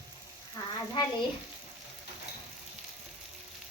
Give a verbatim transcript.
हा झाले.